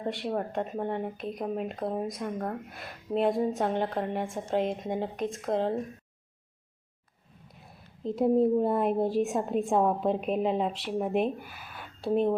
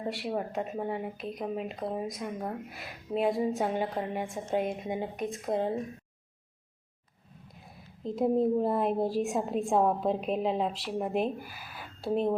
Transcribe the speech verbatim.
कसे वाटतात मला नक्की कमेंट करून सांगा. मी अजून चांगला करण्याचा प्रयत्न नक्कीच करल. इथं मी गुळाऐवजी साखरेचा वापर केला लापशीमध्ये. तुम्ही